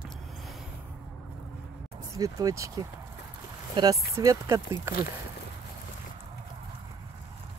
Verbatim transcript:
Цветочки. Расцветка тыквы.